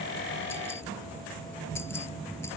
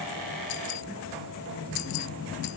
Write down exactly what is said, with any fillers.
(no speech)